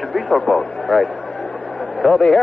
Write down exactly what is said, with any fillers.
Beast or both? Right. Toby here.